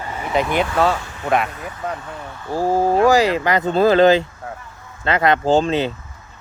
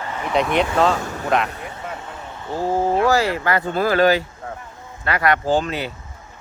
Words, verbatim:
มีแต่เฮ็ดเนาะพูดอ่ะโอ้ยมาสู่มือเลยนะครับผมนี่